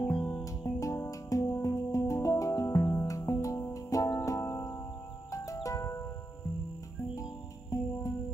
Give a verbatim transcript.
(no speech)